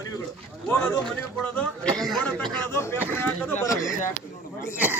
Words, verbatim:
ಮನವಿಗಳು ಹೋಗೋದು ಮನವಿ ಕೊಡೋದು ಫೋಟೋ ತಗೊಳ್ಳೋದು ಪೇಪರ್ ಹಾಕೋದು ಬರೋದು